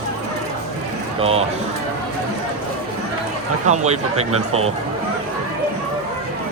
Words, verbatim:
Gosh. I can't wait for Pikmin four.